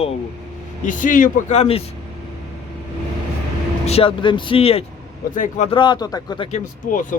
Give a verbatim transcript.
І сію поки місь, зараз будемо сіяти оцей квадрат отак, отаким способом.